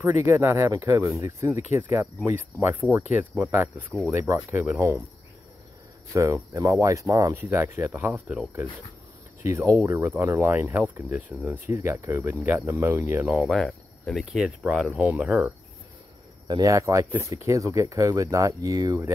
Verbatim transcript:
pretty good not having COVID. And as soon as the kids got, we, my four kids went back to school, they brought COVID home. So, and my wife's mom, she's actually at the hospital because she's older with underlying health conditions, and she's got COVID and got pneumonia and all that. And the kids brought it home to her. And they act like this, the kids will get COVID, not you.